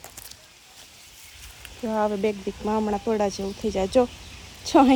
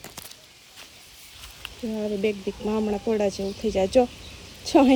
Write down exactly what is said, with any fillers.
જો હવે બેગ દીકમાં હમણાં થોડા જેવું થઈ જાય. જો છો